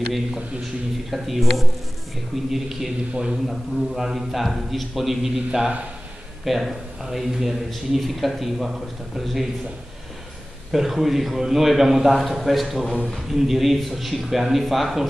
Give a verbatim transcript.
diventa più significativo e quindi richiede poi una pluralità di disponibilità per rendere significativa questa presenza. Per cui dico, noi abbiamo dato questo indirizzo cinque anni fa con